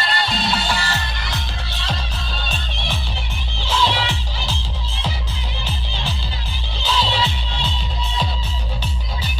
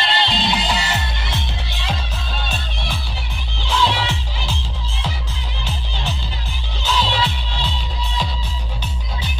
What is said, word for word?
(no speech)